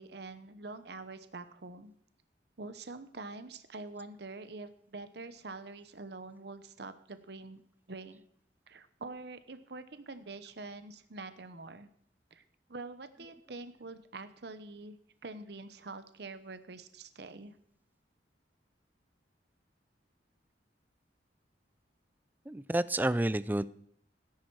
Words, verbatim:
and long hours back home. Well, sometimes I wonder if better salaries alone will stop the brain drain or if working conditions matter more. Well, what do you think would actually convince healthcare workers to stay? That's a really good